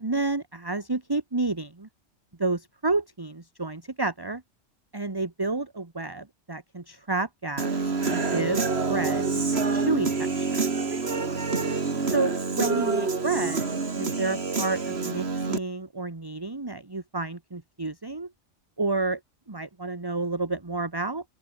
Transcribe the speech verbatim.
And then as you keep kneading, those proteins join together and they build a web that can trap gas and give bread a chewy texture. So when you make bread, is there a part of mixing or kneading that you find confusing or might want to know a little bit more about?